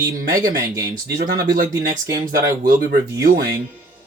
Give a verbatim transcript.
the Mega Man games. These are going to be like the next games that I will be reviewing